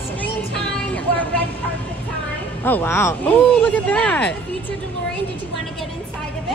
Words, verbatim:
Springtime or red carpet time. Oh wow! Oh, look at that. The future DeLorean. Did you want to get inside of it?